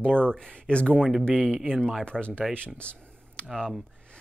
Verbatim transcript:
blur is going to be in my presentations. Um,